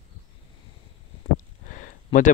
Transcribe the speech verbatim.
ಮತ್ತೆ